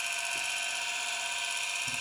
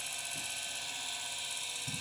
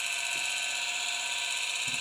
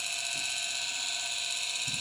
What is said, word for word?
(no speech)